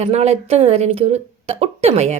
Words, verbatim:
എറണാകുളം എത്തുന്നതുവരെ എനിക്കൊരു ഒട്ടും വയ്യായിരുന്നു.